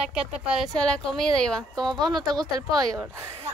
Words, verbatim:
¿Qué te pareció la comida, Iván? Como vos no te gusta el pollo, ¿verdad? No.